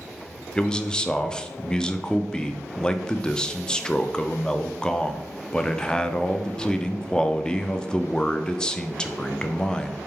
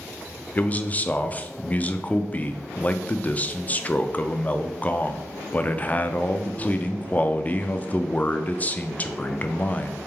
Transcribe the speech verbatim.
It was a soft, musical beat like the distant stroke of a mellow gong, but it had all the pleading quality of the word it seemed to bring to mind.